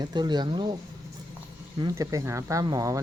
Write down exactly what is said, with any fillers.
ตัวเหลืองลูกจะไปหาป้าหมอวัน